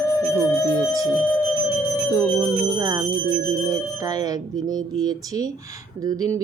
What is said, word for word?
ভোগ দিয়েছি। তো বন্ধুরা আমি দুই দিনেরটাই একদিনেই দিয়েছি। দুদিন